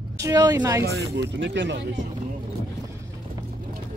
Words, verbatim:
It's really nice.